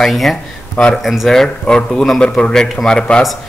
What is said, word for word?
आई हैं और एनजेड और टू नंबर प्रोडक्ट हमारे पास